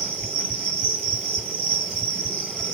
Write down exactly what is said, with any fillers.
(no speech)